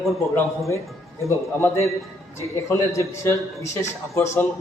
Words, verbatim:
programme হবে এবং আমাদের যে এখনের যে বিশেষ বিশেষ আকর্ষণ